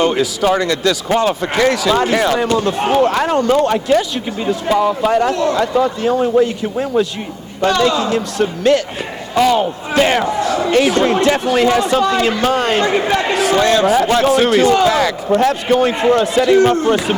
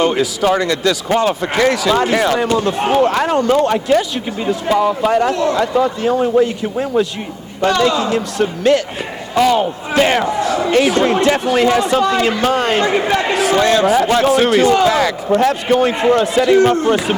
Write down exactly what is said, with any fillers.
is starting a disqualification Body count. Slam on the floor. I don't know. I guess you can be disqualified. I, I thought the only way you could win was you by making him submit. Oh, damn. Adrian definitely has something in mind. Slam Watsui back. Perhaps going for a setting him up for a submission.